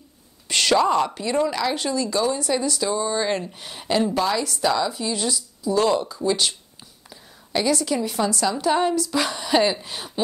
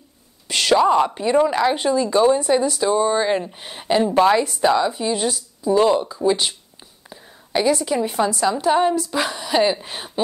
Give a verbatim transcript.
shop. You don't actually go inside the store and and buy stuff. You just look, which I guess it can be fun sometimes, but